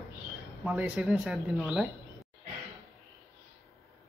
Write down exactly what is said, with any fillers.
मलाई यसरी नै साथ दिनु होला है।